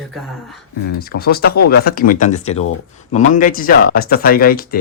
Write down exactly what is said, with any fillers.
かうん、しかもそうした方がさっきも言ったんですけど、まあ、万が一じゃあ明日災害来て